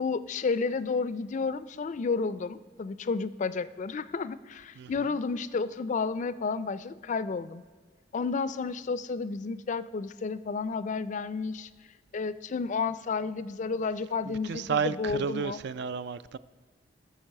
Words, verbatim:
bu şeylere doğru gidiyorum. Sonra yoruldum. Tabii çocuk bacakları. Hı hı. Yoruldum işte oturup ağlamaya falan başladım. Kayboldum. Ondan sonra işte o sırada bizimkiler polislere falan haber vermiş. E, tüm o an sahilde biz arıyorlar. Acaba Bütün denizdeki sahil kırılıyor boğuldu seni aramaktan.